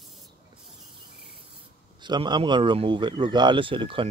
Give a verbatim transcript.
So I'm, I'm going to remove it regardless of the condition.